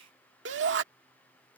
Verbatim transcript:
(no speech)